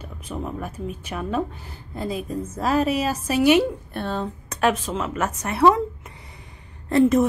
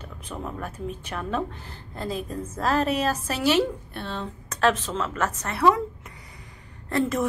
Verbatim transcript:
ጠብሶ መብላት የሚቻል ነው እኔ ግን ዛሬ ያሰኘኝ ጠብሶ መብላት ሳይሆን እንደ